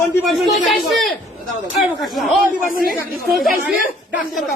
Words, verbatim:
কোন ডিপার্টমেন্টে চাকরি করে?